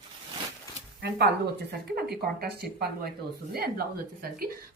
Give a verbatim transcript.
And పళ్ళు వచ్చేసరికి మనకి కాంట్రాస్ట్ చిట్ పళ్ళు అయితే వస్తుంది. అండ్ బ్లౌజ్ వచ్చేసరికి